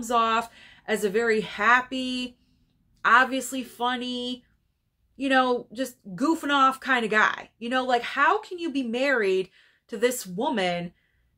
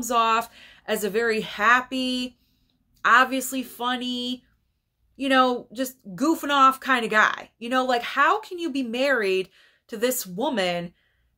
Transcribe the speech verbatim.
comes off as a very happy, obviously funny, you know, just goofing off kind of guy. You know, like, how can you be married to this woman